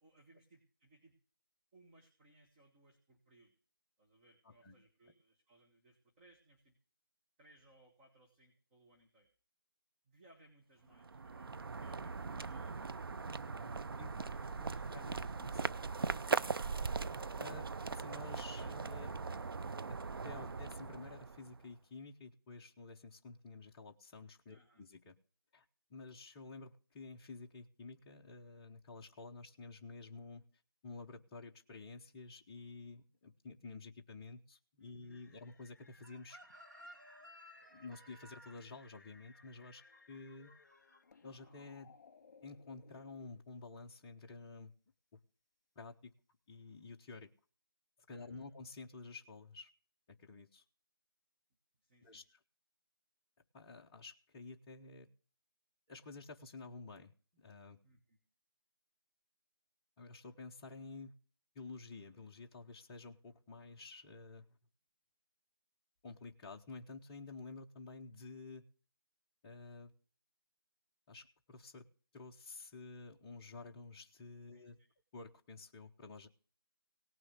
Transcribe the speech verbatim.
ou havemos tipo, havia tipo uma experiência ou duas por período. Estás a ver? Okay. Ou seja, as escolas eram divididas por três, tínhamos tipo três ou quatro ou cinco pelo ano inteiro. Devia haver muitas mais. Física e Química, e depois no décimo segundo tínhamos aquela opção de escolher Física. Mas eu lembro que em Física e Química, uh, naquela escola, nós tínhamos mesmo um laboratório de experiências e tínhamos equipamento, e era uma coisa que até fazíamos. Não se podia fazer todas as aulas, obviamente, mas eu acho que eles até encontraram um bom balanço entre o prático e, e o teórico. Se calhar não acontecia em todas as escolas, acredito. Sim, Mas sim. epá, acho que aí até as coisas até funcionavam bem. Ah, Uhum. agora estou a pensar em biologia. Biologia talvez seja um pouco mais ah, complicado. No entanto, ainda me lembro também de. ah, acho que o professor trouxe uns órgãos Sim, de sim. porco, penso eu, para nós.